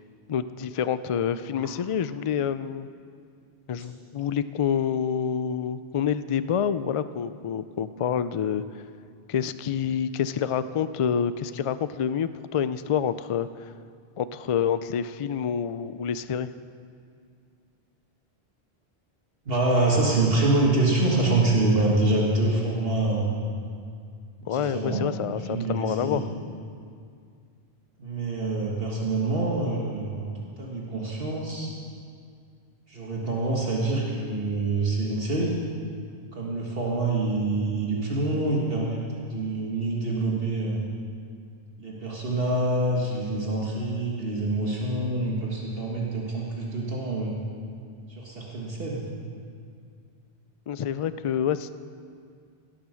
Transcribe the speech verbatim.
nos différentes euh, films et séries. Je voulais, euh, je voulais qu'on qu'on ait le débat, ou voilà, qu'on qu'on- qu'on parle de qu'est-ce qui, qu'est-ce qu'il raconte, euh, qu'est-ce qui raconte le mieux pour toi une histoire entre, entre, entre les films ou, ou les séries. Bah, ça, c'est une très bonne question, sachant que c'est bah, déjà deux formats Ouais, ouais, c'est vrai, différents, ça, le ça a film et les totalement rien à séries. voir. Mais euh, personnellement, euh, en toute âme et conscience, j'aurais tendance à dire que c'est une série. Comme le format il, il est plus long, il permet peut-être de mieux développer euh, les personnages, les intrigues, les émotions. Ils peuvent se permettre de prendre plus de temps euh, sur certaines scènes. C'est vrai que ouais,